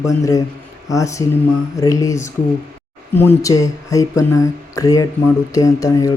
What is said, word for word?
ಬಂದರೆ ಆ ಸಿನಿಮಾ ರಿಲೀಸ್ಗೂ ಮುಂಚೆ ಹೈಪನ್ನು ಕ್ರಿಯೇಟ್ ಮಾಡುತ್ತೆ ಅಂತಲೇ ಹೇಳ್ಬೋದು.